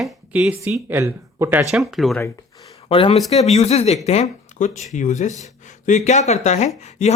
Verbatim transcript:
के C L, potassium chloride. और हम इसके अब यूजेस देखते हैं, कुछ यूजेस। तो ये क्या करता है, ये